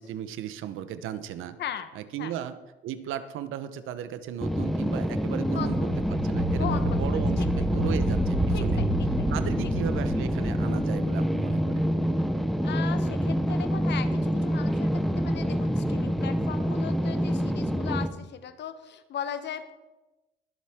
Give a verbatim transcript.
Streaming series সম্পর্কে জানছে না। হ্যাঁ, আ হ্যাঁ। কিংবা এই প্ল্যাটফর্মটা হচ্ছে তাদের কাছে নতুন কিংবা একেবারে গ্রহণ নতুন। করতে পারছে না। এরকম গ্রহণ একটা করতে বড় অংশ পারছে না। কিন্তু রয়ে যাচ্ছে পিছনে। এটাই, এটাই। তাদেরকে ঠিক। কিভাবে আসলে এখানে আনা যায় বলে আপনি মনে করেন? আ সেক্ষেত্রে দেখুন হ্যাঁ, কিছু, কিছু মানুষের ক্ষেত্রে মানে দেখুন স্ট্রিমিং প্ল্যাটফর্ম গুলোতে যে সিরিজগুলো আসছে সেটা তো বলা যায়